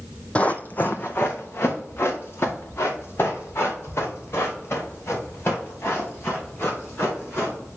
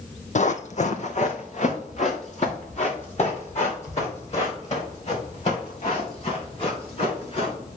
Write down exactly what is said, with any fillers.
(no speech)